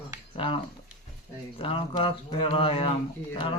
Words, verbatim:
Täällä on, täällä on kaksi pelaajaa.